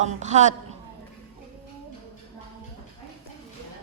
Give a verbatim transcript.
สัมผัส